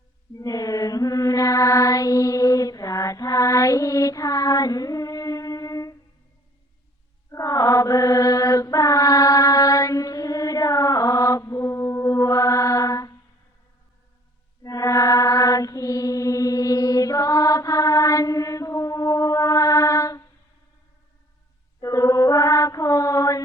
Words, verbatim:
หนึ่งในพระทัยท่านก็เบิกบานคือดอกบัวราคีบ่พันพัวตัวคน